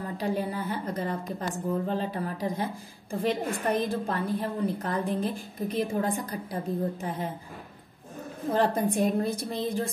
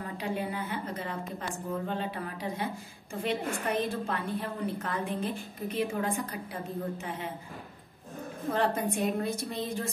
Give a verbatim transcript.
टमाटर लेना है। अगर आपके पास गोल वाला टमाटर है तो फिर इसका ये जो पानी है वो निकाल देंगे, क्योंकि ये थोड़ा सा खट्टा भी होता है। और अपन सैंडविच में ये जो